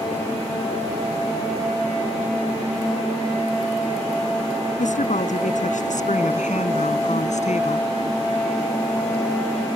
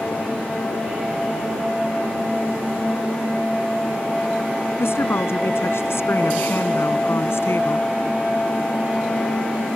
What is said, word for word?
Mister Baldy will touch the spring of the cannonball on his table.